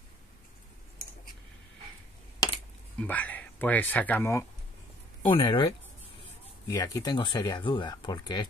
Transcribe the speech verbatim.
Vale, pues sacamos un héroe. Y aquí tengo serias dudas, porque